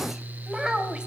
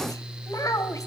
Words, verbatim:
Mouse.